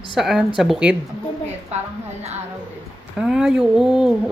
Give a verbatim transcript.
Saan? Sa bukid? Sa bukid. Parang mahal na araw din. Ah, oo.